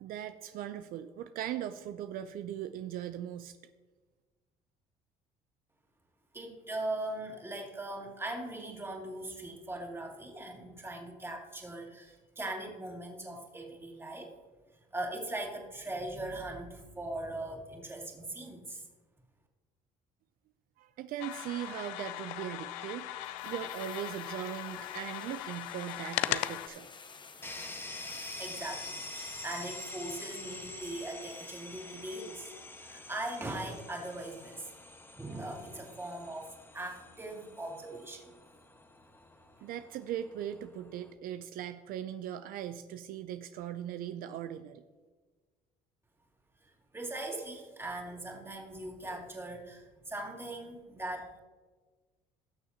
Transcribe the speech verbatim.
That's wonderful. What kind of photography do you enjoy the most? It um, like um, I'm really drawn to street photography and trying to capture candid moments of everyday life. Uh, it's like a treasure hunt for uh, interesting scenes. I can see how that would be addictive. You're always observing and looking for that perfect shot. Exactly, and it forces me to pay attention to details I might otherwise miss. Uh, it's a form of active observation. That's a great way to put it. It's like training your eyes to see the extraordinary in the ordinary. Precisely, and sometimes you capture something that